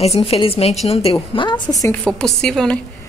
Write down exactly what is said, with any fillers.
Mas infelizmente não deu. Mas assim que for possível, né?